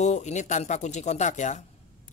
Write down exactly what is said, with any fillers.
Ini tanpa kunci kontak ya.